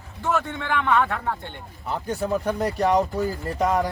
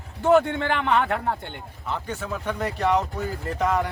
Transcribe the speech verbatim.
दो दिन मेरा महाधरना चलेगा। आपके समर्थन में क्या और कोई नेता आ रहे हैं?